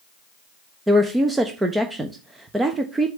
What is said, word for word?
There were few such projections, but after Crete